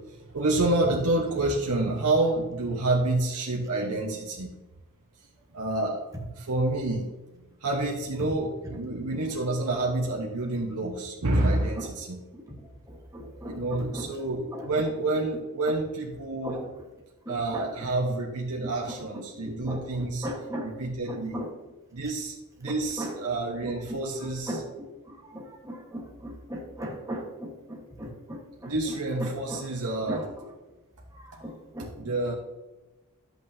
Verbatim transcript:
Okay, so now the third question: how do habits shape identity? Uh, for me, habits, you know, we we need to understand that habits are the building blocks of identity. You know, so when when when people uh, have repeated actions, they do things repeatedly. This this uh, reinforces this reinforces uh, the